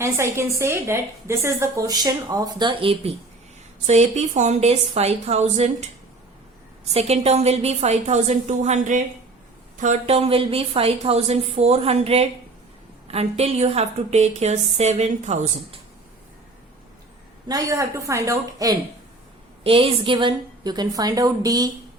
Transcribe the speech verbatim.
Hence I can say that this is the question of the A P. So A P formed is five thousand. Second term will be five thousand two hundred. Third term will be five thousand four hundred. Until you have to take here seven thousand. Now you have to find out N. A is given. You can find out D.